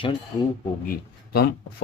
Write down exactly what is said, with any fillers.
to होगी तो हम